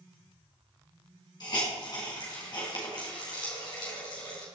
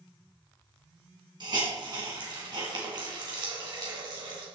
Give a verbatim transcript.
(no speech)